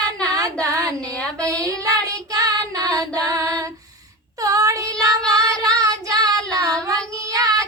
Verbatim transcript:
नादान अबे लड़का नादान